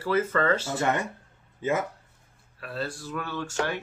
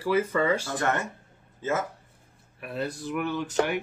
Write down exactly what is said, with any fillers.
Away first. Okay. Yep. Uh, this is what it looks like.